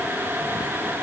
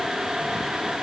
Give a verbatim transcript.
(no speech)